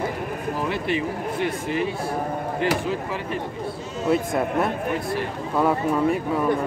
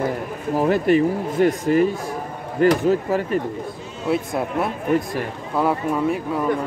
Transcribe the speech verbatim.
noventa e um, dezesseis, dezoito, quarenta e dois. oitenta e sete, né? oitenta e sete. Falar com um amigo, meu nome.